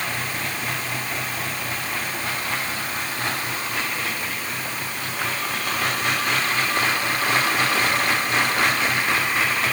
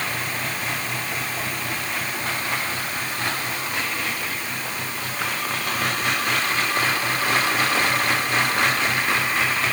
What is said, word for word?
(no speech)